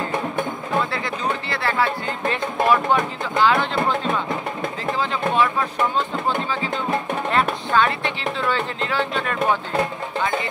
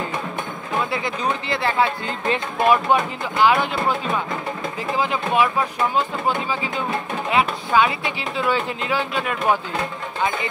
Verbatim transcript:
তোমাদেরকে দূর দিয়ে দেখাচ্ছি বেশ পরপর কিন্তু আরও যে প্রতিমা দেখতে পাচ্ছ, পরপর সমস্ত প্রতিমা কিন্তু এক সারিতে কিন্তু রয়েছে নিরঞ্জনের পথে। আর